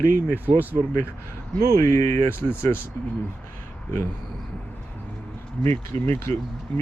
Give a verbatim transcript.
калійних, фосфорних, ну і якщо це мік, мік,